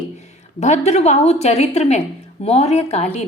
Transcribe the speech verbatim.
भद्रबाहु चरित्र में मौर्य कालीन